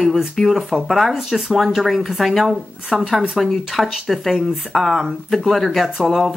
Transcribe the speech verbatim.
It was beautiful, but I was just wondering, because I know sometimes when you touch the things, um, the glitter gets all over